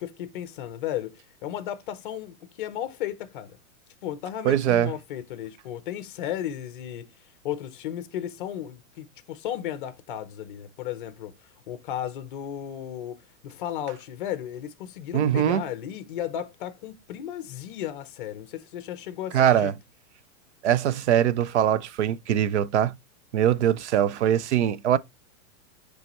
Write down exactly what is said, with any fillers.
que eu fiquei pensando, velho, é uma adaptação que é mal feita, cara. Tipo, tá realmente é. mal feito ali. Tipo, tem séries e outros filmes que eles são, que, tipo, são bem adaptados ali, né? Por exemplo, o caso do, do Fallout, velho, eles conseguiram uhum. pegar ali e adaptar com primazia a série. Não sei se você já chegou a assistir. Cara, essa série do Fallout foi incrível, tá? Meu Deus do céu, foi assim... Eu